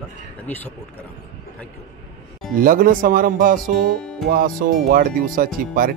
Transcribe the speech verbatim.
त्यांनी सपोर्ट करावा. थँक्यू. लग्न समारंभ असो वा असो वाढदिवसाची पार्टी